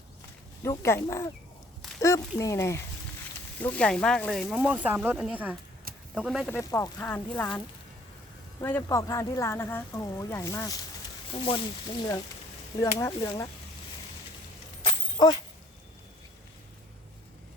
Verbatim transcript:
ลูกใหญ่มากอึ๊บนี่แน่ลูกใหญ่มากเลยมะม่วงสามรสอันนี้ค่ะแล้วคุณแม่จะไปปอกทานที่ร้านแม่จะปอกทานที่ร้านนะคะโอ้โหใหญ่มากข้างบนเหลืองเหลืองละเหลืองละโอ้ย